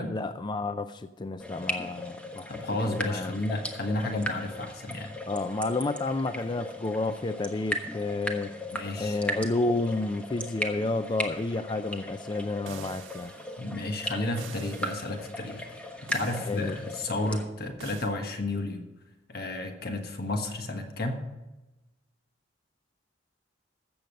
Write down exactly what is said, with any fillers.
لا ما اعرفش التنس، لا ما ما خلاص حبيتهوش بلاش، يعني. خلينا خلينا حاجة انت عارفها احسن يعني. اه معلومات عامة، خلينا في جغرافيا، تاريخ، آه، ماشي. آه، علوم، فيزياء، رياضة، أي حاجة من الأسئلة دي أنا معاك يعني. ماشي خلينا في التاريخ بقى، اسألك في التاريخ. انت عارف حلو. آه، ثورة تلاتة وعشرين يوليو آه، كانت في مصر سنة كام؟